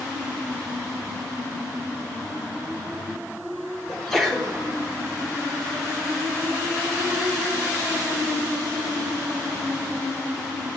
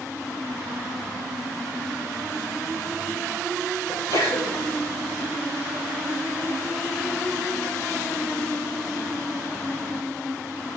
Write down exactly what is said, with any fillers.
(no speech)